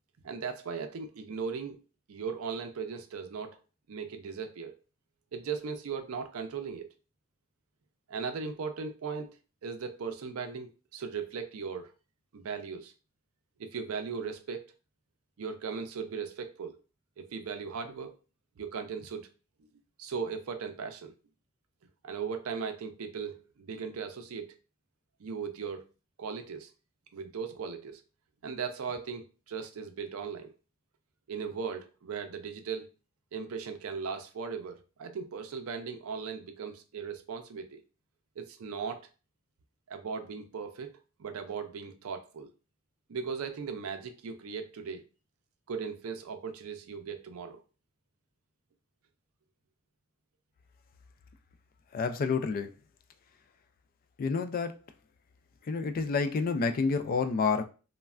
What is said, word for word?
And that's why I think ignoring your online presence does not make it disappear. It just means you are not controlling it. Another important point is that personal branding should reflect your values. If you value respect, your comments should be respectful. If you value hard work, your content should show effort and passion. And over time, I think people begin to associate you with your qualities, with those qualities. And that's how I think trust is built online. In a world where the digital impression can last forever, I think personal branding online becomes a responsibility. It's not about being perfect, but about being thoughtful. Because I think the magic you create today could influence opportunities you get tomorrow. Absolutely. You know that, you know, it is like, you know, making your own mark